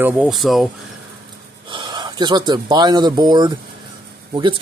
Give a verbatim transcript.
available. So just have to buy another board. We'll get